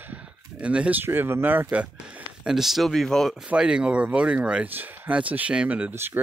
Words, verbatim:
in the history of America, and to still be vote, fighting over voting rights. That's a shame and a disgrace.